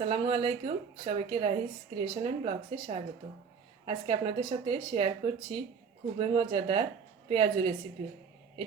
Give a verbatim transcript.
আসসালামু আলাইকুম, সবাইকে রাহিস ক্রিয়েশন অ্যান্ড ব্লগসে স্বাগত। আজকে আপনাদের সাথে শেয়ার করছি খুবই মজাদার পেঁয়াজু রেসিপি।